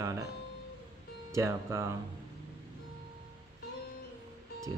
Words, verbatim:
Chào con.